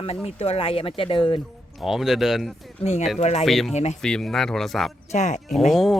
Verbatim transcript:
มันมีตัวไรอ่ะมันจะเดินอ๋อมันจะเดินนี่ไงตัวไรเห็นไหมฟิล์มหน้าโทรศัพท์ใช่เห็นไหม